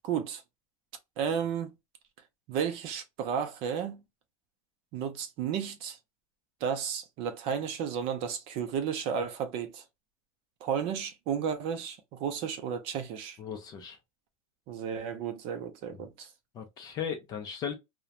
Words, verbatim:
Gut. Ähm, welche Sprache nutzt nicht das lateinische, sondern das kyrillische Alphabet? Polnisch, Ungarisch, Russisch oder Tschechisch? Russisch. Sehr gut, sehr gut, sehr gut. Okay, dann stell